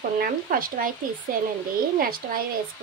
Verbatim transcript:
First వాయి తీసేనండి. Next వాయి వేసుకుంటాను.